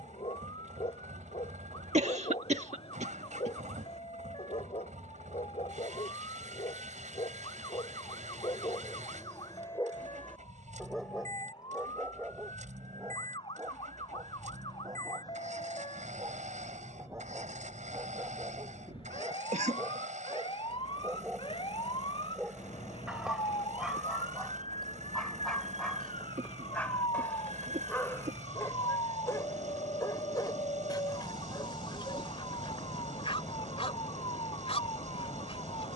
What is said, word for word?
(no speech)